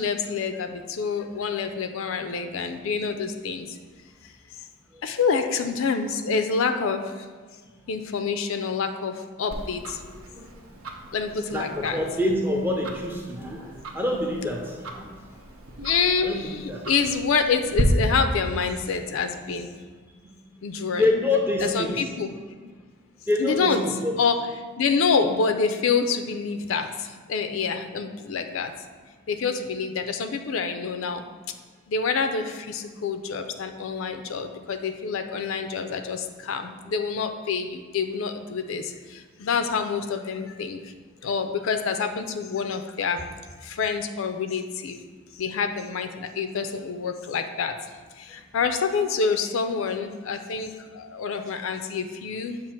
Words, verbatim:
left leg, I'll be two one left leg, one right leg, and doing all those things. I feel like sometimes there's lack of information or lack of updates. Let me put it Lack like of that. updates or what they choose to do. I don't believe that. I don't believe Mm, that. is what it's, it's how their mindset has been They drawn. know these There's some things. people They they know these things, don't, but or they know, but they fail to believe that. Eh, yeah, let me put it like that. They fail to believe that. There's some people that I know now. They rather do physical jobs than online jobs because they feel like online jobs are just scam. They will not pay you. They will not do this. That's how most of them think. Or because that's happened to one of their friends or relative. They have the mindset that it doesn't work like that. I was talking to someone, I think one of my auntie a few